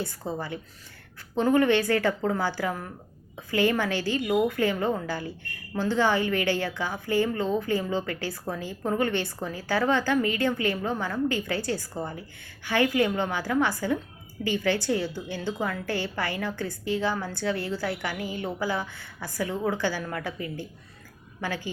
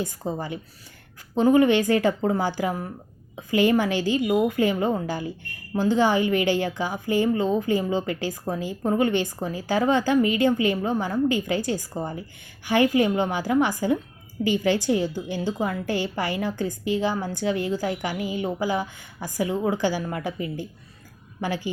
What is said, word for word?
వేసుకోవాలి. పునుగులు వేసేటప్పుడు మాత్రం ఫ్లేమ్ అనేది లో ఫ్లేమ్లో ఉండాలి. ముందుగా ఆయిల్ వేడయ్యాక ఫ్లేమ్ లో ఫ్లేమ్లో పెట్టేసుకొని పునుగులు వేసుకొని తర్వాత మీడియం ఫ్లేమ్లో మనం డీప్ ఫ్రై చేసుకోవాలి. హై ఫ్లేమ్లో మాత్రం అసలు డీప్ ఫ్రై చేయొద్దు. ఎందుకు అంటే పైన క్రిస్పీగా మంచిగా వేగుతాయి కానీ లోపల అస్సలు ఉడకదన్నమాట పిండి. మనకి